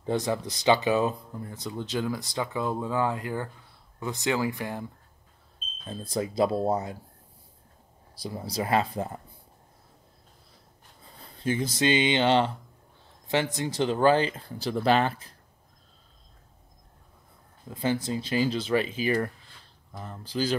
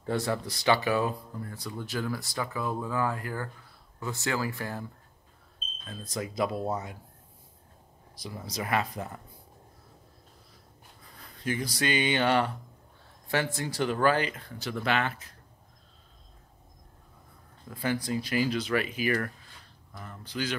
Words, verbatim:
It does have the stucco. I mean, it's a legitimate stucco lanai here with a ceiling fan, and it's like double wide. Sometimes they're half that. You can see uh, fencing to the right and to the back. The fencing changes right here. Um, so these are